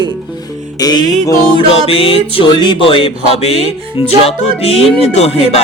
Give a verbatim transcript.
এই গৌরবে চলিব এ ভবে, যতদিন দোহে